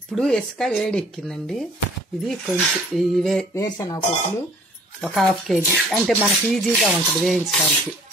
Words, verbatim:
ఇప్పుడు ఇసుక వేడెక్కిందండి. ఇది కొంచెం ఈ వే వేరుశనగ పప్పులు ఒక హాఫ్ కేజీ, అంటే మనకి ఈజీగా ఉంటుంది వేయించడానికి.